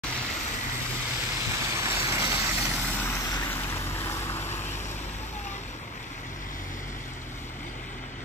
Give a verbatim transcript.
(no speech)